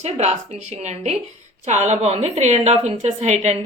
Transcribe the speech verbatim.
Brass finishing అండి. చాలా బాగుంది. Three and half inches height అండి.